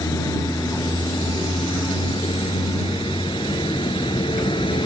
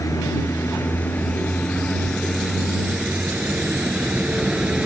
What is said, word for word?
(no speech)